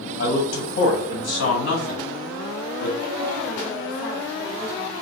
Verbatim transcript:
I looked to forth and saw nothing, but